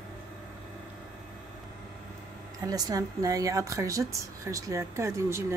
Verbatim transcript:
على سلامتنا. هي عاد خرجت خرجت لي هكا. غادي نجي